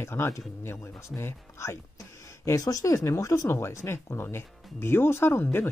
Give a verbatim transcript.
かなというふうにね、思いますね。はい。えー、そしてですね、もう一つの方がですね、このね、美容サロンでの